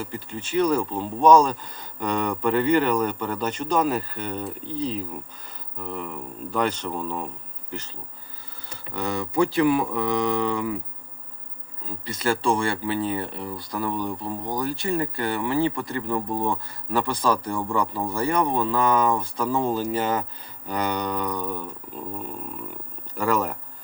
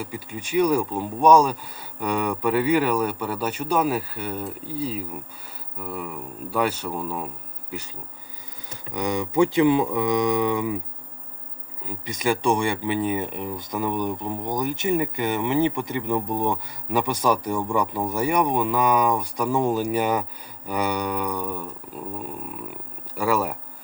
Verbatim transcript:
Підключили, опломбували, перевірили передачу даних і далі воно пішло. Потім, після того, як мені встановили і опломбували лічильник, мені потрібно було написати обратну заяву на встановлення реле.